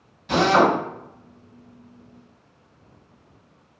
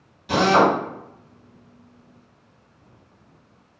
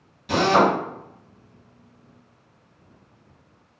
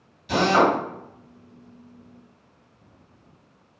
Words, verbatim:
(no speech)